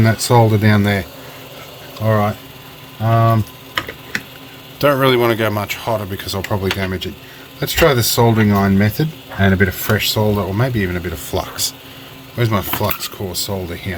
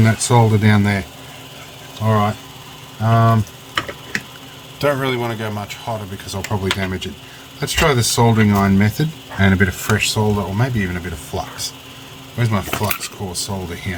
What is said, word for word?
that solder down there. Alright, um, don't really want to go much hotter because I'll probably damage it. Let's try the soldering iron method and a bit of fresh solder, or maybe even a bit of flux. Where's my flux core solder here?